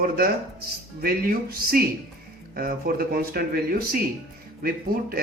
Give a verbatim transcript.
For the value c, uh, for the constant value c, we put